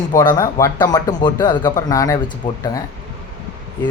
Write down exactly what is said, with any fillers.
போடாமல் வட்டம் மட்டும் போட்டு அதுக்கப்புறம் நானே வச்சு போட்டேங்க. இது